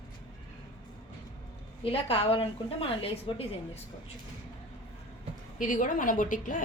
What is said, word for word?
ఇలా కావాలనుకుంటే మనం లేస్ కూడా డిజైన్ చేసుకోవచ్చు. ఇది కూడా మన బొటిక్లో